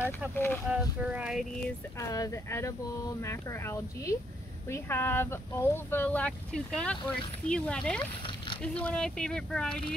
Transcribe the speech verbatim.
A couple of varieties of edible macroalgae. We have Ulva lactuca, or sea lettuce. This is one of my favorite varieties.